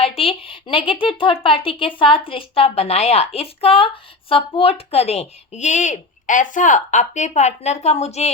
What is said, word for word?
Party negative third party के साथ रिश्ता बनाया, इसका सपोर्ट करें। ये ऐसा आपके पार्टनर का मुझे